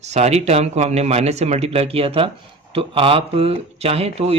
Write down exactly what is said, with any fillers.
सारी टर्म को हमने माइनस से मल्टीप्लाई किया था, तो आप चाहें तो